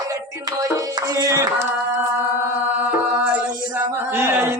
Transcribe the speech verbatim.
కట్టినోయి